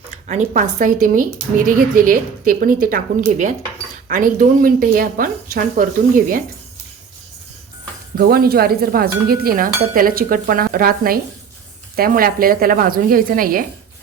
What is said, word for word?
आणि पाच सहा इथे मी मिरी घेतलेली आहेत, ते पण इथे टाकून घेऊयात आणि एक दोन मिनटं हे आपण छान परतून घेऊयात. गहू आणि ज्वारी जर भाजून घेतली ना तर त्याला चिकटपणा राहत नाही, त्यामुळे आपल्याला त्याला भाजून घ्यायचं नाही आहे.